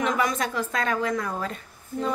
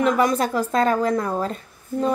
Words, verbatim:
Nos vamos a acostar a buena hora. No.